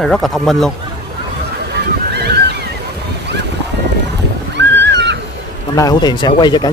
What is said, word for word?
Rất là thông minh luôn. Hôm nay Hữu Thiện sẽ quay cho cả